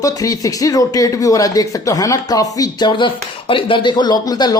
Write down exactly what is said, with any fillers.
तो three sixty rotate भी हो रहा है, देख सकते हो, है ना, काफी जबरदस्त। और इधर देखो लॉक मिलता है, लॉक